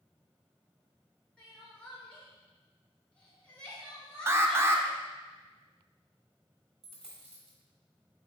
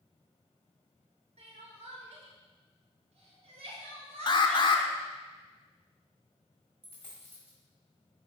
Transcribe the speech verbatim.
(no speech)